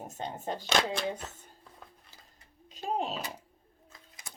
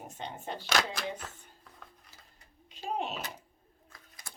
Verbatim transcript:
Sign Sagittarius. Okay.